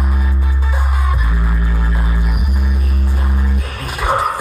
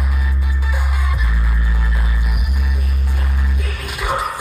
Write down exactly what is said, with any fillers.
(no speech)